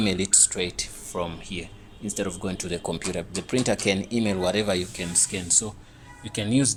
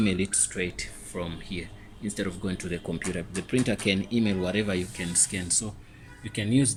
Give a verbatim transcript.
email it straight from here instead of going to the computer. The printer can email whatever you can scan, so you can use